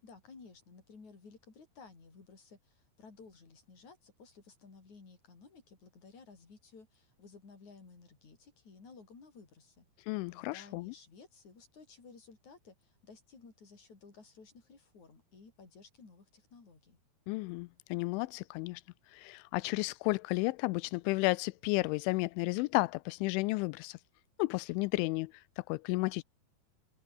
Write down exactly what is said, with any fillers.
Да, конечно. Например, в Великобритании выбросы продолжили снижаться после восстановления экономики благодаря развитию возобновляемой энергетики и налогам на выбросы. М, В Дании и Хорошо. Швеции устойчивые результаты достигнуты за счет долгосрочных реформ и поддержки новых технологий. Мгм. Они молодцы, конечно. А через сколько лет обычно появляются первые заметные результаты по снижению выбросов? Ну, после внедрения такой климатической.